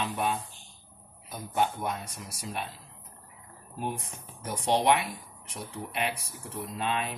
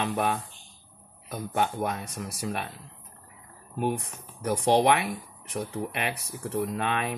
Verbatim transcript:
number empat Y sama sembilan. Move the four Y, so two X equal to nine